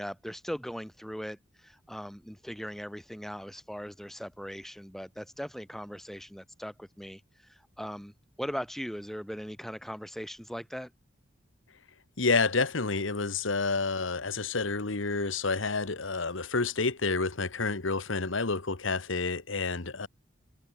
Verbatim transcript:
up. They're still going through it um, and figuring everything out as far as their separation, but that's definitely a conversation that stuck with me. Um, what about you? Has there been any kind of conversations like that? Yeah, definitely. It was, uh, as I said earlier, so I had uh, a first date there with my current girlfriend at my local cafe, and